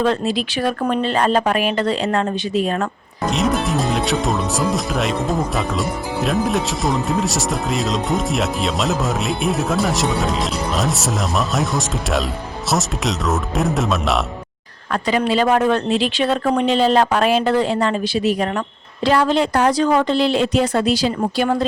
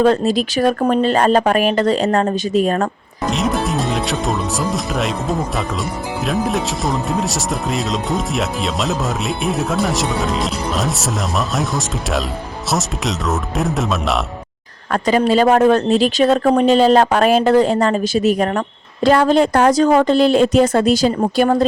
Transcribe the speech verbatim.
നിരീക്ഷകർക്ക് മുന്നിൽ അല്ല പറയേണ്ടത് എന്നാണ് വിശദീകരണം. ഇരുപത്തിയൊന്ന് ലക്ഷത്തോളം സന്തുഷ്ടരായ ഉപഭോക്താക്കളും രണ്ട് ലക്ഷത്തോളം തിമിര ശസ്ത്രക്രിയകളും പൂർത്തിയാക്കിയ മലബാറിലെ ഏക കണ്ണാശുപത്രി Al Salama high hospital, hospital road, Perinthalmanna. അത്തരം നിലപാടുകൾ നിരീക്ഷകർക്ക് മുന്നിലല്ല പറയേണ്ടത് എന്നാണ് വിശദീകരണം. രാവിലെ താജ് ഹോട്ടലിൽ എത്തിയ സതീശൻ മുഖ്യമന്ത്രി